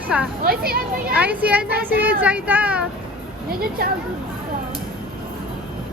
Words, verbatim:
Oy, si ano yan? Ay, si ano, si Zaida. Medyo childhood.